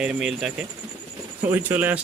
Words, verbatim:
এর মেলটাকে ওই চলে আস